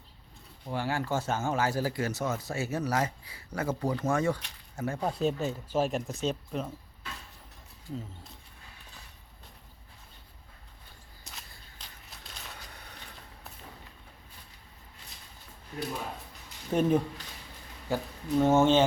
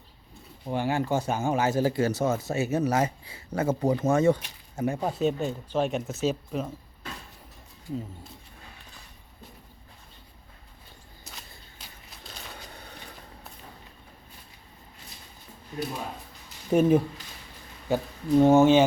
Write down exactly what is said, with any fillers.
เพราะว่างานก่อสร้างเฮาหลายซะเหลือเกินซอดใส่เงินหลายแล้วก็ปวดหัวอยู่อันไหนพอเซฟได้ซอยกันก็เซฟพี่น้องอืมตื่นอยู่กัดงอแง